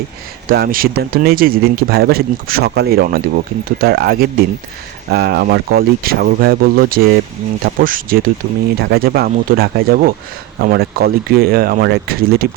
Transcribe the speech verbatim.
তো আমি সিদ্ধান্ত নিই যে যেদিনকে ভাইবা সেদিন খুব সকালেই রওনা দেব। কিন্তু তার আগের দিন আমার কলিগ সাগর ভাইয়া বললো যে তাপস যেহেতু তুমি ঢাকায় যাবে, আমিও তো ঢাকায় যাব, আমার এক কলিগ আমার এক রিলেটিভ